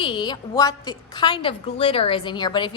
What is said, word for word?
see what the kind of glitter is in here, but if you